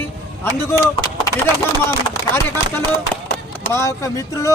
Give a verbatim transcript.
అందుకు నిజంగా మా కార్యకర్తలు మా యొక్క మిత్రులు